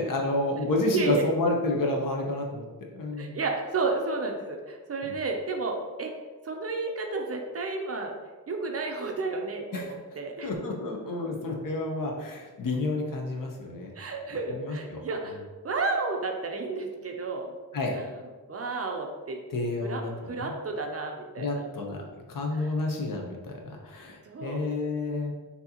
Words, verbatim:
あの、ご自身がそう思われてるからもあれかなと思って。うん。いや、そうそうなんです。それで、でも、え、その言い方絶対今良くない方だよねと思って。うん、それは、まあ、微妙に感じますよね。分かりますよ。いや、うん。ワーオだったらいいんですけど、はい。ワーオって低音フラだとね。フラットだなみフたいな。ラットな、感動なしなみたいな。そう。へえ。